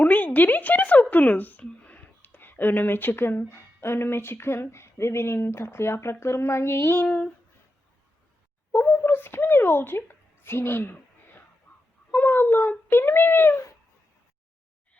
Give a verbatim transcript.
Onu geri içeri soktunuz. Önüme çıkın. Önüme çıkın. Ve benim tatlı yapraklarımdan yiyin. Baba burası kimin evi olacak? Senin. Aman Allah'ım benim evim.